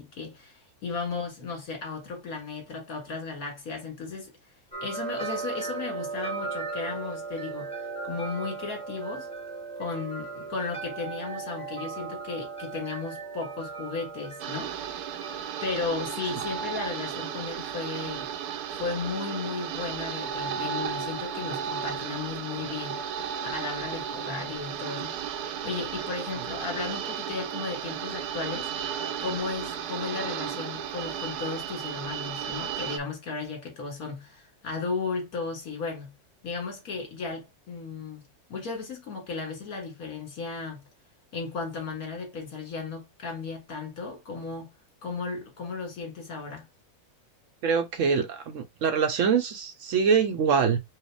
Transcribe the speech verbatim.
que íbamos, no sé, a otro planeta, a otras galaxias. Entonces, eso me, o sea, eso, eso me gustaba mucho, que éramos, te digo, como muy creativos con, con lo que teníamos, aunque yo siento que, que teníamos pocos juguetes, ¿no? Pero sí, siempre la relación con él fue, fue muy, muy buena de, de, de niño. Siento que nos compaginamos muy bien a la hora de jugar y de todo. Oye, y por ejemplo, hablando un poquito ya como de tiempos actuales, ¿cómo es, cómo es la relación con, con todos tus hermanos, ¿no? Que digamos que ahora ya que todos son adultos y bueno, digamos que ya mmm, muchas veces como que a veces la diferencia en cuanto a manera de pensar ya no cambia tanto. como ¿Cómo, cómo lo sientes ahora? Creo que la, la relación s- sigue igual.